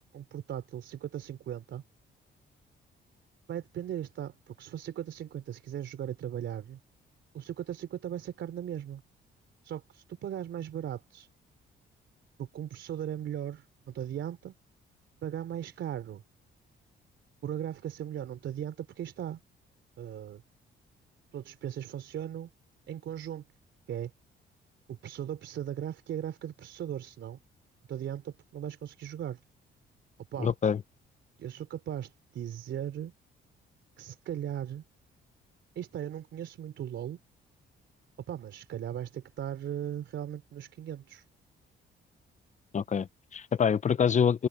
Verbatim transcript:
um portátil cinquenta cinquenta, vai depender, está. Porque se for cinquenta cinquenta, se quiseres jogar e trabalhar, o cinquenta cinquenta vai ser caro na mesma. Só que se tu pagares mais barato, porque o processador é melhor, não te adianta. Pagar mais caro por a gráfica ser melhor, não te adianta, porque aí está. Uh, todos os P Cs funcionam em conjunto. Que é, o processador precisa da gráfica e a gráfica do processador, senão não te adianta, porque não vais conseguir jogar. Opa, okay. Eu sou capaz de dizer que se calhar, aí está, eu não conheço muito o LoL, opa, mas se calhar vais ter que estar uh, realmente nos quinhentos. Ok. Epá, eu por acaso eu,